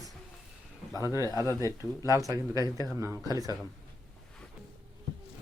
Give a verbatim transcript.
ভালো করে আদা দিয়ে একটু লাল চা, কিন্তু গাছের দেখান না, খালি চা খান।